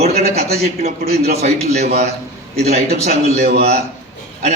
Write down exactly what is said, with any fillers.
ఎవరికైనా కథ చెప్పినప్పుడు ఇందులో ఫైట్లు లేవా, ఇందులో ఐటమ్ సాంగులు లేవా